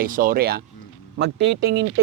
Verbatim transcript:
Sorry ah. Magtitingin